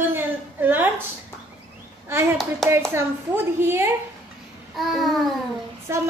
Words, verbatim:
Lunch. I have prepared some food here. Oh. Some